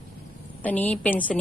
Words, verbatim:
ตัวนี้เป็นส